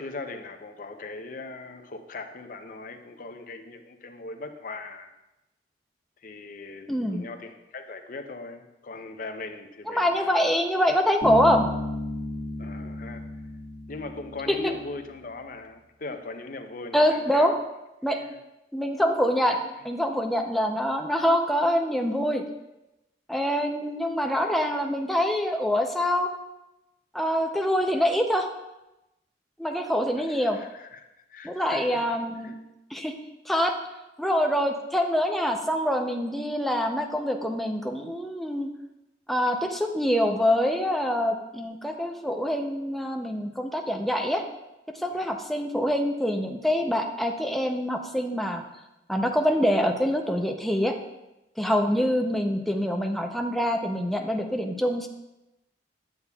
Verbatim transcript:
gia đình nào cũng có cái khúc khạc như bạn nói, cũng có cái, những cái mối bất hòa thì ừ. cùng nhau tìm cách giải quyết thôi. Còn về mình thì nhưng mình... mà như vậy như vậy có thấy khổ không? À, ha. Nhưng mà cũng có những niềm vui trong đó mà, tức là có những niềm vui. Ừ đúng, mình mình không phủ nhận, mình không phủ nhận là nó nó có niềm vui. À, nhưng mà rõ ràng là mình thấy ủa sao à, cái vui thì nó ít thôi mà cái khổ thì nó nhiều. Với lại um, thật rồi rồi thêm nữa nha, xong rồi mình đi làm công việc của mình cũng uh, tiếp xúc nhiều với uh, các cái phụ huynh, uh, mình công tác giảng dạy á, tiếp xúc với học sinh phụ huynh thì những cái bạn à, cái em học sinh mà, mà nó có vấn đề ở cái lứa tuổi dậy thì á, thì hầu như mình tìm hiểu, mình hỏi thăm ra thì mình nhận ra được cái điểm chung